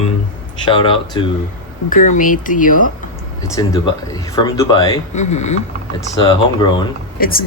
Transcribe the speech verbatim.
Shout out to Gourmet Tuyo. It's in Dubai. From Dubai. Mm-hmm. It's uh, homegrown. It's